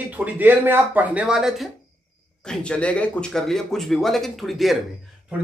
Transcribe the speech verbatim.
थोड़ी देर में आप पढ़ने वाले थे, कहीं चले गए, कुछ कर लिया, कुछ भी हुआ, लेकिन थोड़ी देर में